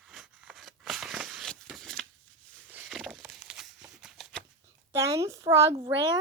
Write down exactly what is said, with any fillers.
Then Frog ran